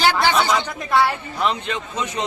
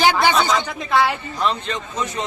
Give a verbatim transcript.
हम जो खुश हो